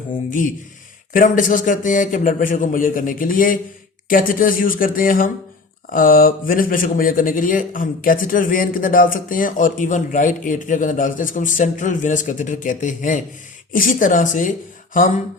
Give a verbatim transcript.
होंगी। फिर हम डिस्कस करते हैं कि ब्लड प्रेशर को मेजर करने के लिए कैथेटर्स यूज करते हैं। हम वेनस प्रेशर को मेजर करने के लिए हम कैथेटर वेन के अंदर डाल सकते हैं और इवन राइट एट्रिया के अंदर डाल सकते हैं। इसको हम सेंट्रल वेनस कैथेटर कहते हैं। इसी तरह से हम